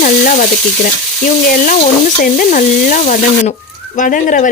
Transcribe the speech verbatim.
நல்லா வதக்கிக்கிறேன். இவங்க எல்லாம் ஒன்று சேர்ந்து நல்லா வதங்கணும். வதங்குற